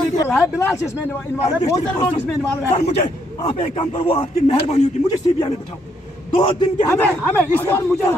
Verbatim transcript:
बिलाल इसमें इन्वॉल्व है, बहुत सारे लोग इसमें इन्वॉल्व हैं। सर मुझे आप एक काम करो, वो आपकी मेहरबानी होगी, मुझे सीबीआई में बिठाओ दो दिन के हमें हमें इस बार मुझे